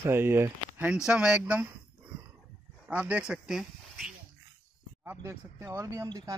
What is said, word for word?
सही है, हैंडसम है एकदम, आप देख सकते हैं, आप देख सकते हैं। और भी हम दिखाने